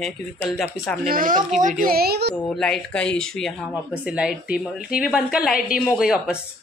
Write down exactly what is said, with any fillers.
है, क्योंकि कल आपके सामने मैंने कल की वीडियो, तो लाइट का इशू यहाँ वापस से लाइट डिम, टीवी बंद कर, लाइट डिम हो गई वापस।